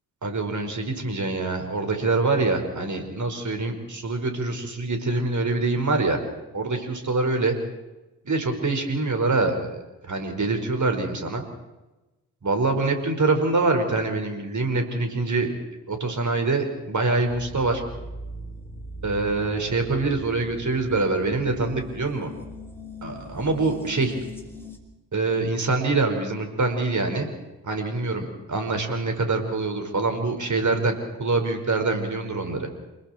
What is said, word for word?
Aga bunun önüne gitmeyeceksin ya. Oradakiler var ya hani nasıl söyleyeyim sulu götürür susuz getirir mi öyle bir deyim var ya. Oradaki ustalar öyle. Bir de çok da iş bilmiyorlar ha. Hani delirtiyorlar diyeyim sana. Vallahi bu Neptün tarafında var bir tane benim bildiğim. Neptün ikinci otosanayide bayağı iyi bir usta var. Ee, şey yapabiliriz oraya götürebiliriz beraber. Benim de tanıdık biliyor musun? Aa, Ama bu şey e, insan değil abi bizim ırktan değil yani. Hani bilmiyorum anlaşmanın ne kadar kolay olur falan bu şeylerden kulağa büyüklerden biliyordur onları.